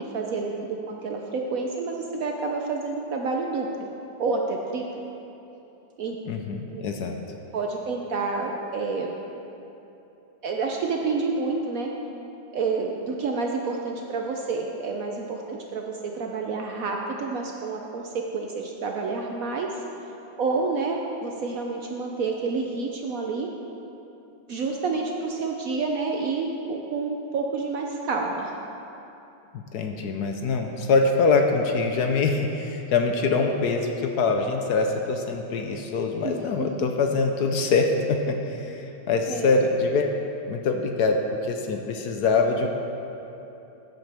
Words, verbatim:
fazer ali tudo com aquela frequência, mas você vai acabar fazendo trabalho duplo ou até triplo. En Uhum, exato. pode tentar, eh eh, acho que depende muito, né, eh, do que é mais importante para você. É mais importante para você trabalhar rápido, mas com a consequência de trabalhar mais, ou, né, você realmente manter aquele ritmo ali, justamente para o seu dia, né, ir co com um pouco de mais calma. Entendi, mas não, só de falar contigo já me já me tirou um peso, porque eu falava: "Gente, será que eu estou sendo preguiçoso?", mas não, eu estou fazendo tudo certo. Mas É. sério, de verdade, muito obrigado, porque, assim, eu precisava de um